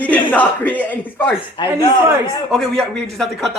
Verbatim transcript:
He did not create any sparks. I any know, sparks. Yeah. Okay, we we just have to cut that.